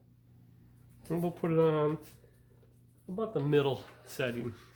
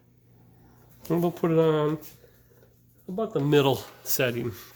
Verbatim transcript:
And we'll put it on about the middle setting.